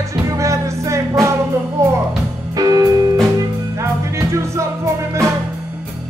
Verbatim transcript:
You've had the same problem before. Now, can you do something for me, man?